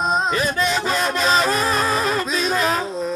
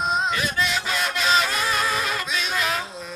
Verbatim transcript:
(no speech)